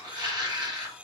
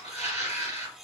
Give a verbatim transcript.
(no speech)